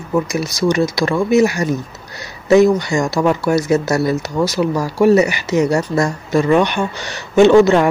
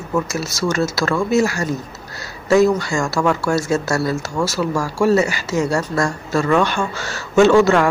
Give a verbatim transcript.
برج الثور الترابي الحديد. ده يوم هيعتبر كويس جدا للتواصل مع كل احتياجاتنا للراحة والقدرة على